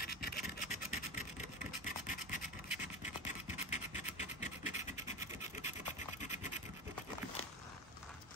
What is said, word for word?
(no speech)